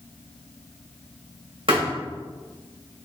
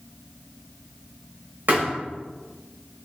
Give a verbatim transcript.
(no speech)